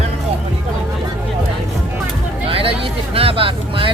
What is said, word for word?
ไม้ละยี่สิบห้าบาททุกไม้